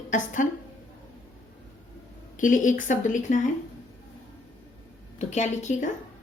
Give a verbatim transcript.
स्थल के लिए एक शब्द लिखना है, तो क्या लिखिएगा?